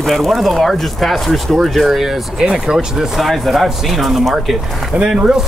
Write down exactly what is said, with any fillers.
That one of the largest pass-through storage areas in a coach this size that I've seen on the market. And then real